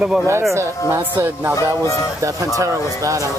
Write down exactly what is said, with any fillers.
And I said, and I said, now that was that Pantera was badass.